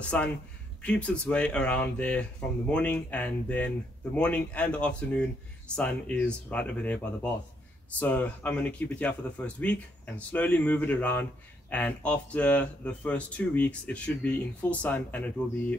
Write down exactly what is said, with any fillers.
The sun creeps its way around there from the morning, and then the morning and the afternoon sun is right over there by the bath. So I'm going to keep it here for the first week and slowly move it around, and after the first two weeks it should be in full sun and it will be